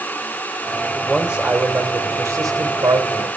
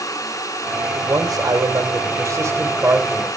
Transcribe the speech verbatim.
Once I remember persistent gardening